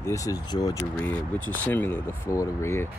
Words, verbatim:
This is Georgia red, which is similar to Florida red.